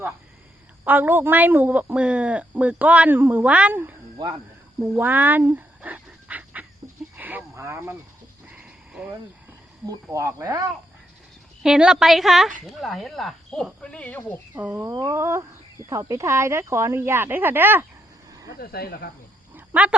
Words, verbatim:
ออกลูกไม่มือมือมือก้อนมือว่านมือว่านมือว่านน้ำหามันโอ้ยบุดออกแล้วเห็นละไปคะเห็นละเห็นละโอ้ไปนี่อยู่ปุ๊โอ้เขาไปทายได้ขออนุญาตได้ค่ะเด้อมาจะใส่หรอครับมา